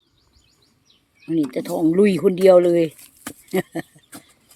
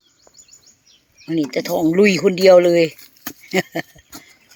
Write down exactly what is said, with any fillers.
วันนี้ตาทองลุยคนเดียวเลย